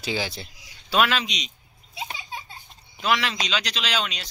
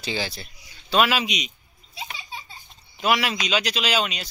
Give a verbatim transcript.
ঠিক আছে। তোমার নাম কি? তোমার নাম কি? লজ্জা চলে যাওনি?